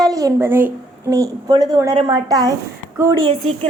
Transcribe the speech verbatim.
என்பதை நீ இப்பொழுது உணர மாட்டாய். கூடிய சீக்கிரம்